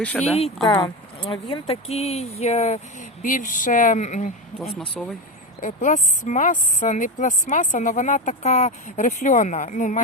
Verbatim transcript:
Цей, ага. да, він такий більше пластмасовий. Пластмаса, не пластмаса, але вона така рифльона. Ну,